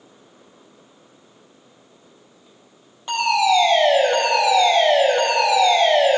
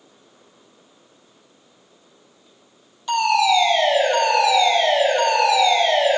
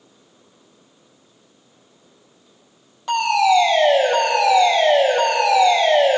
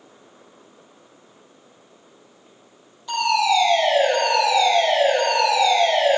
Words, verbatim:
(no speech)